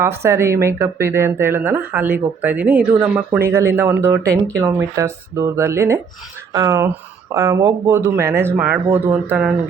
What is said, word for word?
Half sari makeup ಇದೆ ಅಂತ ಹೇಳಿದ್ನಲ್ಲ, ಅಲ್ಲಿಗೆ ಹೋಗ್ತಾಯಿದ್ದೀನಿ. ಇದು ನಮ್ಮ ಕುಣಿಗಲ್ಲಿಂದ ಒಂದು ಟೆನ್ ಕಿಲೋಮೀಟರ್ಸ್ ದೂರದಲ್ಲಿನೇ ಹೋಗ್ಬೋದು, ಮ್ಯಾನೇಜ್ ಮಾಡ್ಬೋದು ಅಂತ ನನಗೆ